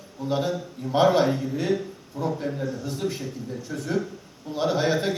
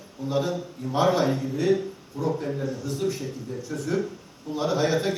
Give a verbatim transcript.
bunların imarla ilgili problemlerini hızlı bir şekilde çözüp bunları hayata